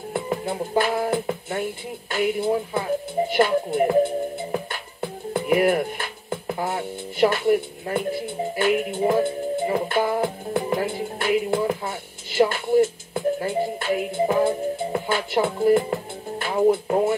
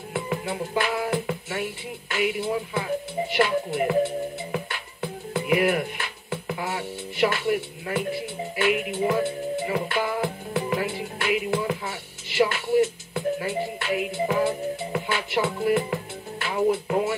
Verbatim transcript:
Number five, nineteen eighty-one hot chocolate. Yes, hot chocolate, nineteen eighty-one. Number five, nineteen eighty-one hot chocolate. nineteen eighty-five hot chocolate. I was born